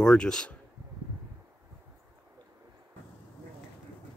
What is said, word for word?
Gorgeous.